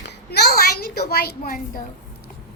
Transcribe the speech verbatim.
No, I need the white one though.